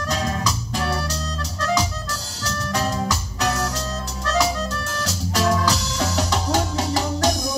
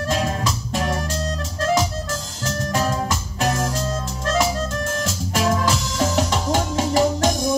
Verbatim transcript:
(no speech)